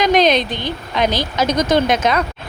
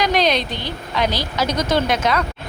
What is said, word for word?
ఇది అని అడుగుతుండగా